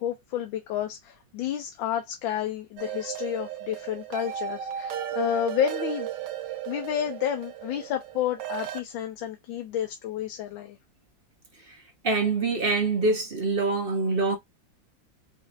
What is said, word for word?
hopeful because these arts carry the history of different cultures. Uh, when we we wear them, we support artisans and keep their stories alive. And we end this long long